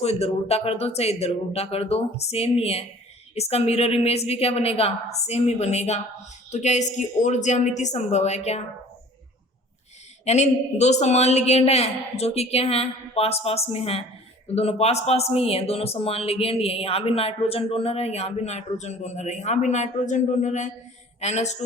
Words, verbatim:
इसको इधर उल्टा कर दो चाहे इधर उल्टा कर दो, सेम ही है। इसका मिरर इमेज भी क्या बनेगा, सेम ही बनेगा। तो क्या इसकी और ज्यामिति संभव है क्या? यानी दो समान लिगेंड हैं जो कि क्या हैं, पास पास में हैं, तो दोनों पास पास में ही है, दोनों समान लिगेंड ही है। यहाँ भी नाइट्रोजन डोनर है, यहाँ भी नाइट्रोजन डोनर है, यहाँ भी नाइट्रोजन डोनर है, एन एच टू